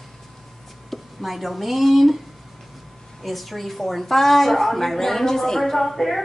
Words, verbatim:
My domain is three, four, and five. My range is eight.